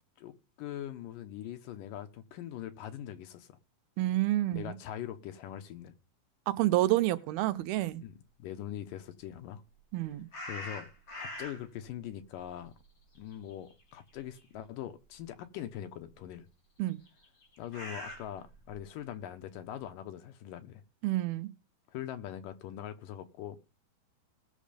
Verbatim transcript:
조금 무슨 일이 있어서 내가 좀 큰 돈을 받은 적이 있었어. 내가 음. 자유롭게 사용할 수 있는. 아, 그럼 너 돈이었구나, 그게. 음, 내 돈이 됐었지 아마. 음. 그래서 갑자기 그렇게 생기니까 음, 뭐 갑자기 수- 나도 진짜 아끼는 편이었거든 돈을. 음. 나도 뭐 아까 말했술 담배 안 됐잖아. 나도 안 하거든 사실 술 담배. 음. 술 담배 하니까 돈 나갈 구석 없고